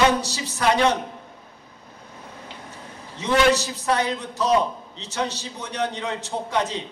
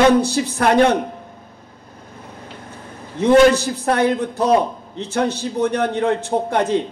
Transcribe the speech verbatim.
이천십사 년 유월 십사일부터 이천십오 년 일월 초까지